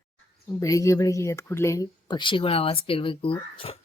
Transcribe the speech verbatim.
ಬೆಳಿಗ್ಗೆ ಬೆಳಿಗ್ಗೆ ಎದ್ದ ಕೂಡಲೇ ಪಕ್ಷಿಗಳ ಆವಾಜ್ ಕೇಳಬೇಕು.